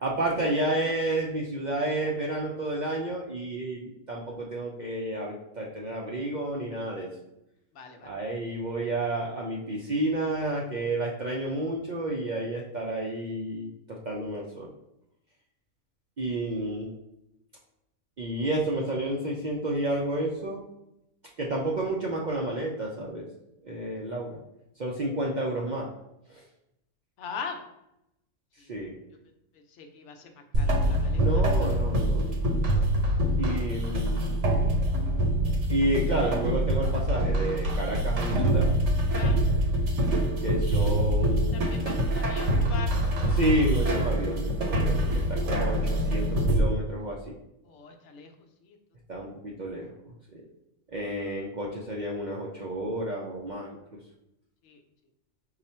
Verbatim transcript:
Aparte, allá es, mi ciudad es verano todo el año y tampoco tengo que ab- tener abrigo ni nada de eso. Vale, vale. Ahí voy a, a mi piscina, que la extraño mucho, y ahí estar ahí tostándome al sol. Y, y eso me salió en seiscientos y algo eso, que tampoco es mucho más con la maleta, ¿sabes? Eh, Laura, son cincuenta euros más. Ah, Sí. yo pe- pensé que iba a ser más caro con la No, maleta. no, no. Y, y claro, luego tengo el pasaje de Caracas a mi ciudad, Claro, que son, también va un avión, un barco. sí, mucho rápido, que está como ochocientos kilómetros o así. Oh, está lejos, sí, Está entonces. un poquito lejos, sí. En coche serían unas ocho horas o más incluso. Sí, sí.